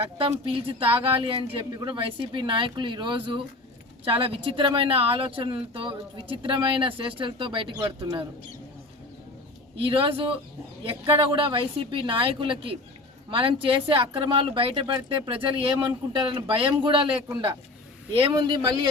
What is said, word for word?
రక్తం పీల్చి తాగాలి అని చెప్పి కూడా వైసీపీ నాయకులు ఈరోజు చాలా విచిత్రమైన ఆలోచనలతో విచిత్రమైన చేష్టలతో బయటికి పడుతున్నారు. ఈరోజు ఎక్కడ కూడా వైసీపీ నాయకులకి మనం చేసే అక్రమాలు బయటపడితే ప్రజలు ఏమనుకుంటారని భయం కూడా లేకుండా ఏముంది మళ్ళీ